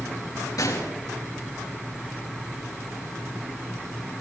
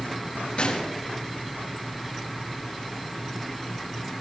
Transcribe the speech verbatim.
(no speech)